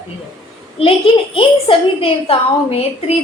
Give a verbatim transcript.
लेकिन इन सभी देवताओं में त्रि